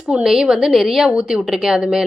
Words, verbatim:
Spoon நெய் வந்து நிறையா ஊற்றி விட்ருக்கேன் அது மேலே.